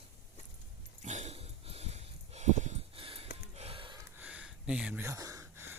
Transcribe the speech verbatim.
นี่เห็นไหมครับ